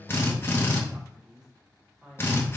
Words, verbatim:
Pff, pff, pff.